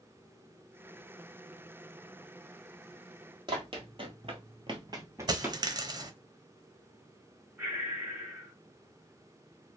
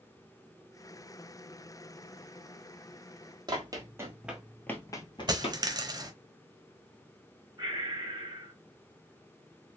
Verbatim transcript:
(no speech)